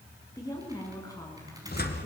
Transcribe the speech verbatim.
The young man recalled